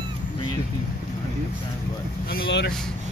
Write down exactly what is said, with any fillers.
Bring it on the loader.